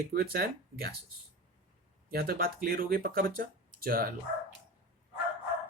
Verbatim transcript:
Liquids and gases. यहां तक बात क्लियर हो गई? पक्का बच्चा? चलो